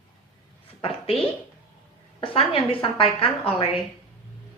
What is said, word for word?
Seperti pesan yang disampaikan oleh